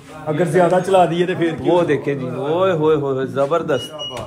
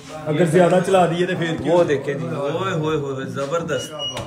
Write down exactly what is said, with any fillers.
अगर ज्यादा चला दिए तो फिर वो देखे जी, ओए होए होए जबरदस्त।